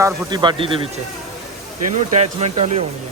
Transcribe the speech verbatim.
ਚਾਰ ਫੁੱਟੀ ਬਾਡੀ ਦੇ ਵਿੱਚ ਇਹਨੂੰ ਅਟੈਚਮੈਂਟ ਹਲੇ ਹੋਣੀ ਹੈ।